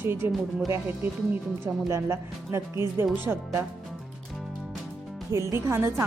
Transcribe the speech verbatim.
चे जे मुरमुरे आहेत ते तुम्ही तुमच्या मुलांना नक्कीच देऊ शकता. हेल्दी खाणं